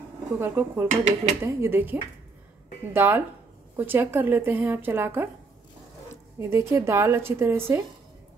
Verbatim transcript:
Cooker को खोलकर देख लेते हैं। ये देखिए, दाल को चेक कर लेते हैं आप चलाकर। ये देखिए, दाल अच्छी तरह से